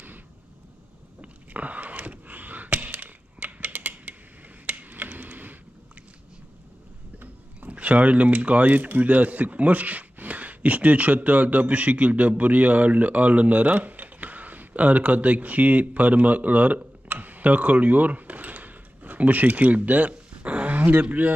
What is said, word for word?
Sahilimiz gayet güzel sıkmış. İşte çatal da bu şekilde buraya alınarak arkadaki parmaklar takılıyor. Bu şekilde.